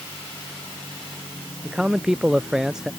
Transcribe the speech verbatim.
The common people of France